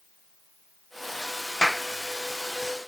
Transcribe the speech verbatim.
(no speech)